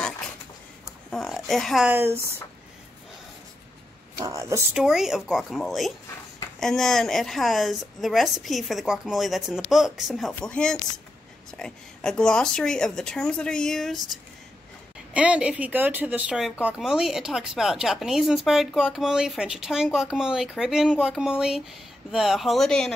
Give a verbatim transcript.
Uh, it has uh, the story of guacamole, and then it has the recipe for the guacamole that's in the book, some helpful hints, sorry, a glossary of the terms that are used. And if you go to the story of guacamole, it talks about Japanese-inspired guacamole, French-Italian guacamole, Caribbean guacamole, the holiday and